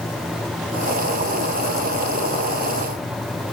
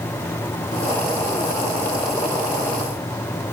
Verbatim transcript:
(no speech)